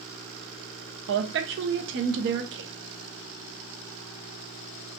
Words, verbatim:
I'll effectually attend to their case.